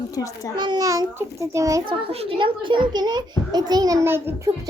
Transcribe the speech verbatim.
Tırtı. Ben yani Türkçe demeye çok hoş değilim. Tüm günü Ece ile neydi? Türkçe